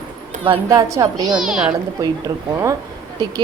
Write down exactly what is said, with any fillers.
வந்தாச்சு, அப்படியே வந்து நடந்து போயிட்டுருக்கோம். டிக்கெட்